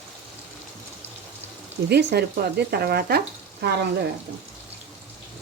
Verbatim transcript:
ఇది సరిపోద్ది. తర్వాత కారంలో వేద్దాం.